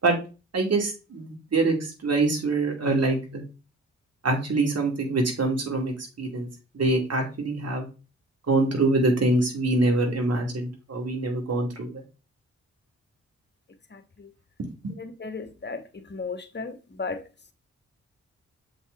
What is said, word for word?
But I guess their advice were uh, like uh, actually something which comes from experience. They actually have gone through with the things we never imagined or we never gone through with. Exactly. Then there is that emotional but